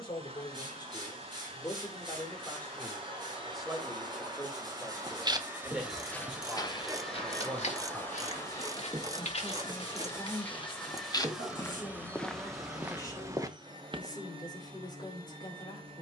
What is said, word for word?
All the very interesting. Most of them got into class two, slightly at first in class four, and then five, one He seemed as if he was going to gather apples.